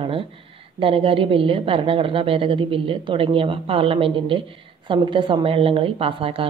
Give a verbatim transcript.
ആണ്. ധനകാര്യ ബില്ല്, ഭരണഘടനാ ഭേദഗതി ബില്ല് തുടങ്ങിയവ പാർലമെൻറ്റിൻ്റെ സംയുക്ത സമ്മേളനങ്ങളിൽ പാസ്സാക്കാറുണ്ട്.